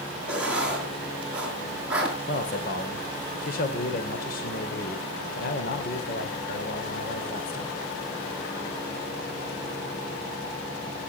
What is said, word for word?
Well, c'est bon. Tu shall read as much as you may read. I will not read that.